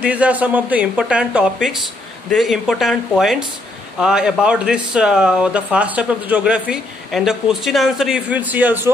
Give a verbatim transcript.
These are some of the important topics, the important points uh, about this uh, the first chapter of the geography, and the question answer if you will see also